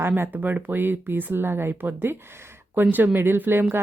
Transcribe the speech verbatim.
మెత్తబడిపోయి పీసుల్లాగా అయిపోద్ది. కొంచెం middle flame